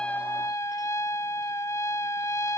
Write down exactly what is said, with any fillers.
(no speech)